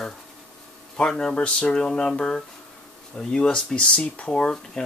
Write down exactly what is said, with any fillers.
part number, serial number, a U S B C port, and